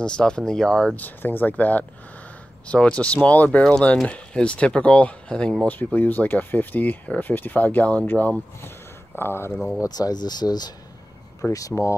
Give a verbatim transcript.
and stuff in the yards, things like that. So it's a smaller barrel than is typical. I think most people use like a fifty or a fifty-five gallon drum. Uh, I don't know what size this is. Pretty small.